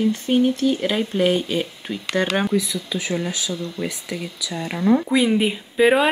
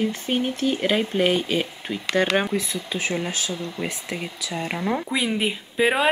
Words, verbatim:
Infinity, RaiPlay e Twitter. Qui sotto ci ho lasciato queste che c'erano. Quindi per ora